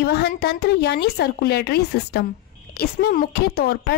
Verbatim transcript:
परिवहन तंत्र यानी सर्कुलेटरी सिस्टम। इसमें मुख्य तौर पर